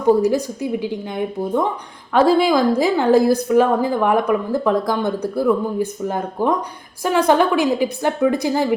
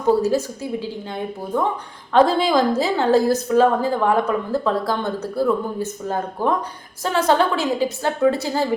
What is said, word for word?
பகுதியில் சுற்றி விட்டுட்டிங்கனாவே போதும். அதுவுமே வந்து நல்ல யூஸ்ஃபுல்லாக வந்து இந்த வாழைப்பழம் வந்து பழுக்காமல் இருக்கிறதுக்கு ரொம்ப யூஸ்ஃபுல்லாக இருக்கும். ஸோ நான் சொல்லக்கூடிய இந்த டிப்ஸ்லாம் பிடிச்சிருந்தா